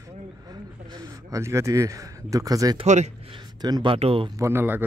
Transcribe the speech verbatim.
अलिकति दुःख चाहिँ थोरै त्यो पनि बाटो बन्न लाग्यो